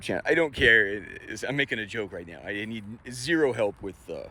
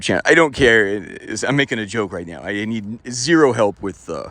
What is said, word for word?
channel. I don't care. I'm making a joke right now. I need zero help with uh,